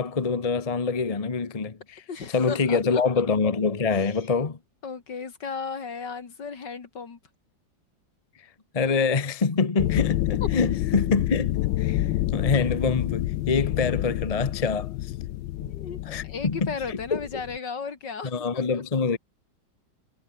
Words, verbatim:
आपको तो मतलब आसान लगेगा ना बिल्कुल ही। चलो ठीक है, चलो आप बताओ, मतलब क्या है बताओ। ओके, इसका है आंसर हैंड पंप। अरे हैंडपंप, एक पैर पर खड़ा, अच्छा। एक ही पैर होता है ना बेचारे का, और क्या। हाँ मतलब समझ गए।